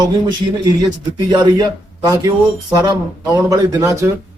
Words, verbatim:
fogging machine area 'ਚ ਦਿੱਤੀ ਜਾ ਰਹੀ ਆ ਤਾਂ ਕਿ ਉਹ ਸਾਰਾ ਆਉਣ ਵਾਲੇ ਦਿਨਾਂ 'ਚ